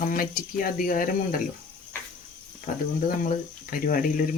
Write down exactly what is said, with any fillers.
അമ്മച്ചിക്ക് അധികാരമുണ്ടല്ലോ. അപ്പം അതുകൊണ്ട് നമ്മൾ പരിപാടിയിലൊരു